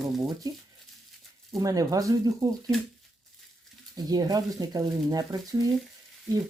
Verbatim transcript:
в роботі. У мене в газовій духовці є градусник, але він не працює. І